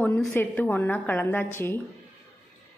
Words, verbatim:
ஒன்று சேர்த்து ஒன்றா கலந்தாச்சு.